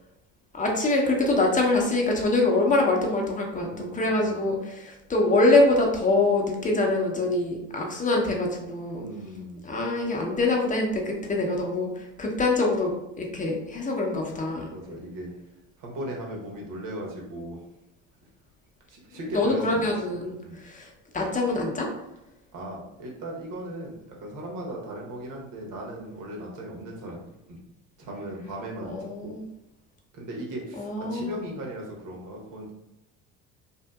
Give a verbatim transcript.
아침에 그렇게 또 낮잠을 잤으니까 저녁에 얼마나 말똥말똥할 거야 또. 그래가지고 또 원래보다 더 늦게 자면 완전히 악순환 돼가지고 음, 아 이게 안 되나 보다 했는데 그때 내가 너무 극단적으로 이렇게 해서 그런가 보다. 맞아. 이게 한 번에 하면 몸이 놀래가지고 시- 쉽게 너는 되는 거지. 그러면 낮잠은 안 자? 아, 일단 이거는 약간 사람마다 다른 거긴 한데 나는 원래 낮잠이 없는 사람이야. 음, 잠은 밤에만 자. 어, 근데 이게 아, 어. 치명 인간이라서 그런가? 그건